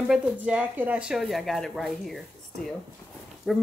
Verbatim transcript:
Remember the jacket I showed you? I got it right here still.